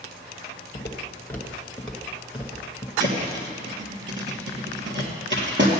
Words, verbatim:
(no speech)